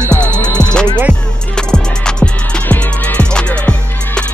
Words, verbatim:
Wait, wait.